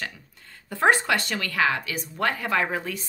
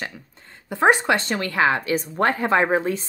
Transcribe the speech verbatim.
The first question we have is, what have I released